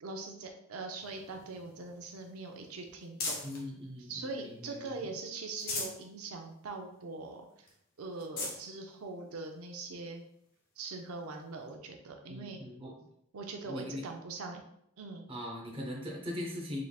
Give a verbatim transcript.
老师讲呃说一大堆，我真的是没有一句听懂，嗯嗯，所以这个也是其实有影响到我呃之后的那些吃喝玩乐，我觉得，因为嗯嗯，我我觉得我一直你你赶不上，嗯。啊，你可能这这件事情。